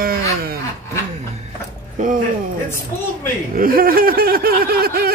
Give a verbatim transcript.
It spooled me.